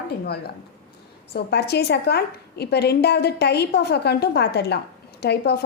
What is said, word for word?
Involve ஆகுது. So purchase account. இப்போ ரெண்டாவது டைப் ஆஃப் அக்கௌண்ட்டும் பார்த்துடலாம். Type of